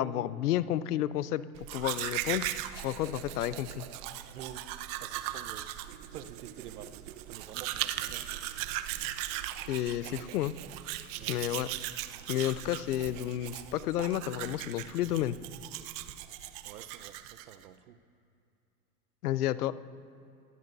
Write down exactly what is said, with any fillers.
avoir bien compris le concept pour pouvoir y répondre, tu te rends compte qu'en fait, t'as rien compris. Oui, ça, je détestais les maths. C'est, c'est fou, hein. Mais ouais. Mais en tout cas, c'est dans- pas que dans les maths, apparemment, c'est dans tous les domaines. Ouais, c'est vrai, c'est ça, dans tout. Vas-y, à toi.